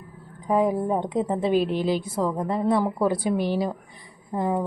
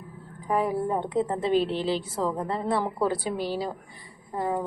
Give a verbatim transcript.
Hi, എല്ലാവർക്കും ഇന്നത്തെ വീഡിയോയിലേക്ക് സ്വാഗതം. ഇന്ന് നമുക്ക് കുറച്ച് മീൻ